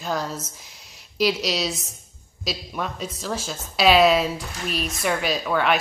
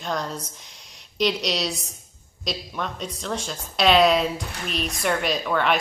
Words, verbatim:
because it is, it well, it's delicious. And we serve it, or I